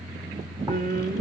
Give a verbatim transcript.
Mm,